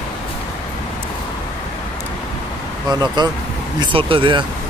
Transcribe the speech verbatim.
Anaqa uy sotadi ya.